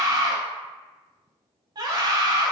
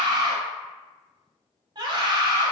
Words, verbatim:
(no speech)